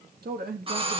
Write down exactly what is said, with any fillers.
Told her,